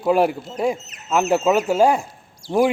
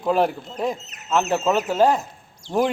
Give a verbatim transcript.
குளம் இருக்குது பாரு, அந்த குளத்தில் மூழ்கி